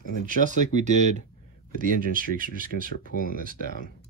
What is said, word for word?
And then just like we did with the engine streaks, we're just gonna start pulling this down.